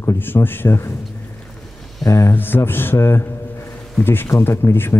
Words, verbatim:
okolicznościach. Zawsze gdzieś kontakt mieliśmy